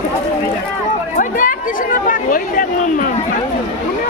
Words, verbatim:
ওই দেখ কি সুন্দর পাখি ওই দেখ মাম্মা